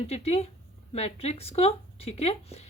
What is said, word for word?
Identity matrix को, ठीक है।